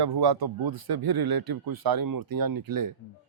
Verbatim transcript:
जब हुआ तो बुद्ध से भी रिलेटिव कोई सारी मूर्तियाँ निकले।